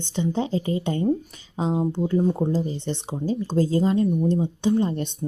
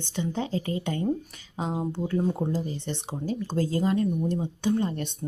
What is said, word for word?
Paste అంతా at a time బూరెల ముక్కుడులో వేసేసుకోండి. మీకు వెయ్యగానే నూనె మొత్తం లాగేస్తుంది.